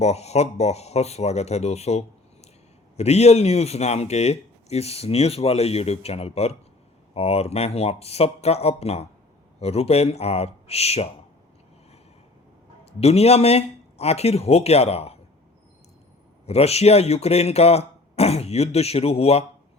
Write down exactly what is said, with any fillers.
बहुत बहुत स्वागत है दोस्तों रियल न्यूज़ नाम के इस न्यूज़ वाले यूट्यूब चैनल पर। और मैं हूं आप सबका अपना रुपेन आर शाह। दुनिया में आखिर हो क्या रहा है? रशिया यूक्रेन का युद्ध शुरू हुआ